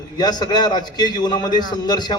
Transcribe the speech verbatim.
या सगळ्या राजकीय जीवनामध्ये संघर्ष